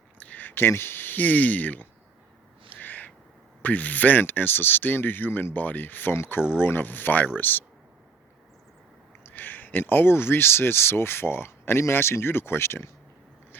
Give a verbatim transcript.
can heal, prevent, and sustain the human body from coronavirus. In our research so far, and even asking you the question,